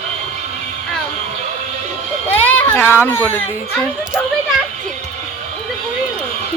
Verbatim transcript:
আম করে দিয়েছে।